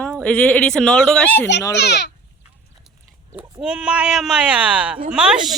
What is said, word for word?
এই যে এটি নলডোগা আসছে নলডোগা ও মায়া মায়া মাস